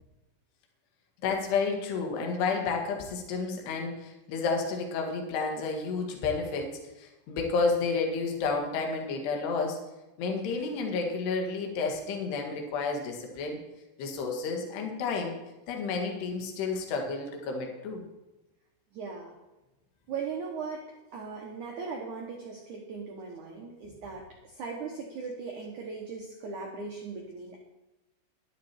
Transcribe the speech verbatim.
That's very true. And while backup systems and disaster recovery plans are huge benefits because they reduce downtime and data loss, maintaining and regularly testing them requires discipline, resources, and time that many teams still struggle to commit to. Yeah. Well, you know what? Uh, another advantage has clicked into my mind is that cybersecurity encourages collaboration between